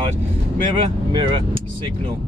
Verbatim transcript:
Mirror, mirror, signal.